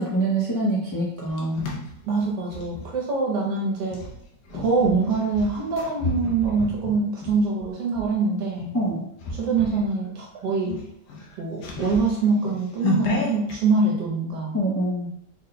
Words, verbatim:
보내는 시간이 기니까. 맞아 맞아. 그래서 나는 이제 더 뭔가를 한다는 거는 조금 부정적으로 생각을 했는데 어. 주변에서는 다 거의 뭐 월화수목금 뿐만 주말에도 뭔가 어, 어.